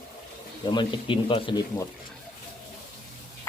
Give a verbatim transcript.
เดี๋ยวมันจะกินก็สนิทหมด